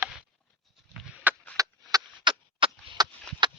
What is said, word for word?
(no speech)